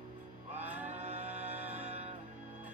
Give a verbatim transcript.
Wow.